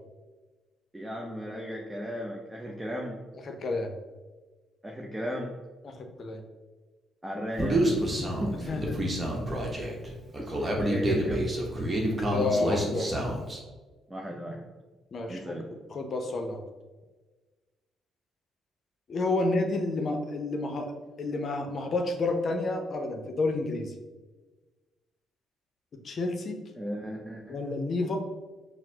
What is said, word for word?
يا عم رغى كلامك اخر كلام. اخر كلام. اخر كلام. اخر كلام. Produced with sound from the Free Sound Project, a collaborative database of Creative Commons licensed sounds. واحد واحد. ماشي. خد بقى السؤال ده. ايه هو النادي اللي ما اللي ما اللي ما ما هبطش درجة تانية ابدا في الدوري الانجليزي؟ تشيلسي ولا الليفر